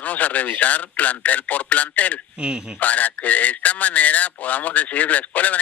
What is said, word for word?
Vamos a revisar plantel por plantel, uh-huh, para que de esta manera podamos decir la escuela